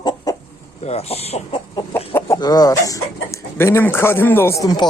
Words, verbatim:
Dur. Dur. Benim kadim dostum